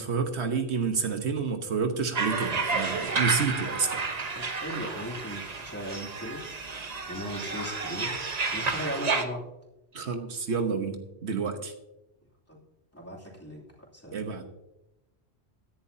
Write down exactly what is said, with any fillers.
اتفرجت عليه يجي من سنتين وما اتفرجتش عليه تاني، نسيته اصلا. خلاص يلا بينا دلوقتي. ابعت لك اللينك بقى. ابعت.